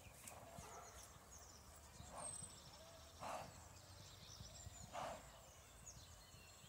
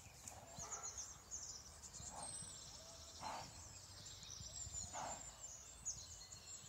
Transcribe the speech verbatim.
(no speech)